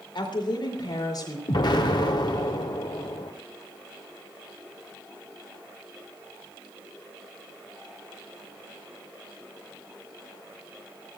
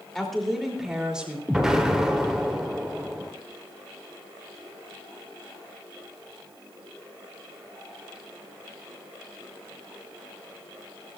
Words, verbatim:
After leaving Paris, we...